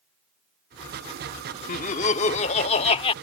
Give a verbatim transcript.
(no speech)